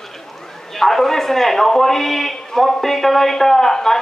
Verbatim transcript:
あとですね、上り持っていただいた